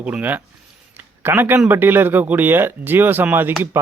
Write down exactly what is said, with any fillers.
கொடுங்க. கணக்கன்பட்டியில் இருக்கக்கூடிய ஜீவசமாதிக்கு